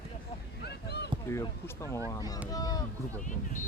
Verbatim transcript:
Eu ia pušta mu na grupa.